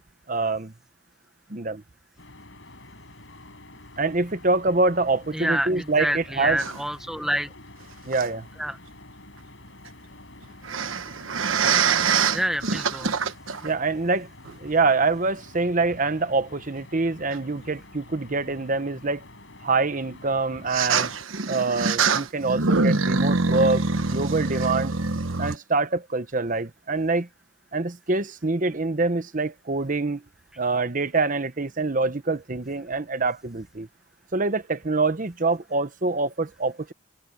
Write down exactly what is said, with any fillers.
um, in them. And if we talk about the Yeah, opportunities, like it exactly. And has, also like, yeah, yeah. yeah, yeah, yeah, please go ahead. Yeah, and like, yeah, I was saying like, and the opportunities and you get you could get in them is like high income, and uh, you can also get remote work, global demand, and startup culture, like, and like, and the skills needed in them is like coding, uh, data analytics, and logical thinking and adaptability. So like the technology job also offers opportunities